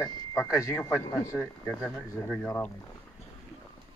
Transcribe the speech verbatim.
Пока жеңіп қайтқанша ертең жерге ярамайды.